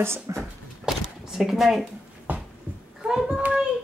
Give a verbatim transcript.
Say goodnight. Good night.